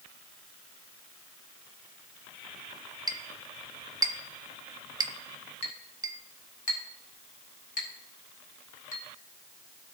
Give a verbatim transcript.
(no speech)